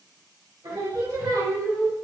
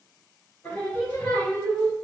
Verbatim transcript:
(no speech)